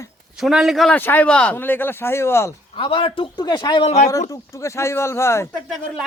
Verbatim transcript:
সোনালী colour Sahiwal, সোনালী colour Sahiwal, আবার টুকটুকে শাহিওয়াল ভাই, টুকটুকে শাহিওয়াল ভাই, প্রত্যেকটা করে